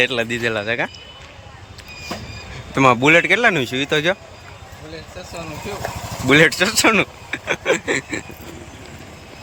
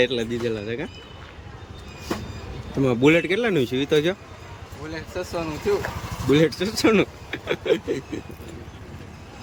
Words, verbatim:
એટલા દીધેલા છે કા તમારે બુલેટ કેટલાનું છે એ તો જો બુલેટ છસો નું થયું બુલેટ છસો નું